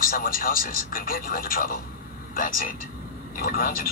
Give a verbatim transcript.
Someone's houses can get you into trouble. That's it. You're granted